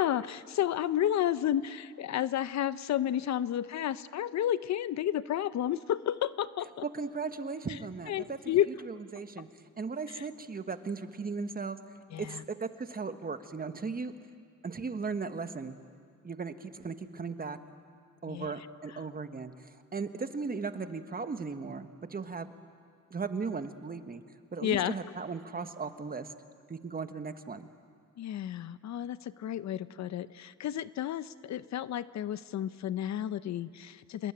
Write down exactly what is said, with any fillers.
Yeah, so I'm realizing, as I have so many times in the past, I really can be the problem. Well, congratulations on that. That Thank that's a you. huge realization, and what I said to you about things repeating themselves, it's Yeah. that that's just how it works, you know, until you until you learn that lesson, you're gonna keep it's gonna keep coming back over Yeah. and over again, and it doesn't mean that you're not gonna have any problems anymore, but you'll have you'll have new ones, believe me, but at least you'll Yeah. have that one crossed off the list, and you can go on to the next one. Yeah. Oh, that's a great way to put it, 'cause it does it felt like there was some finality to that